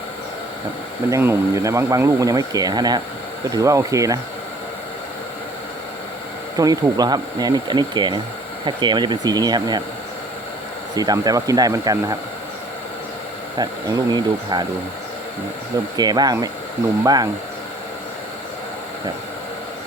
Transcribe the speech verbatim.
มันยังหนุ่มอยู่นะบางบางลูกมันยังไม่แก่นะฮะก็ถือว่าโอเคนะช่วงนี้ถูกแล้วครับเนี่ยอันนี้อันนี้แก่เนี่ยถ้าแก่มันจะเป็นสีอย่างนี้ครับเนี่ยสีดำแต่ว่ากินได้เหมือนกันนะครับถ้าอย่างลูกนี้ดูผ่าดูเริ่มแก่บ้างไม่หนุ่มบ้าง